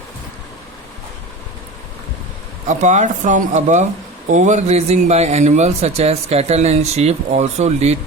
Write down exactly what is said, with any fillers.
Apart from above, overgrazing by animals such as cattle and sheep also lead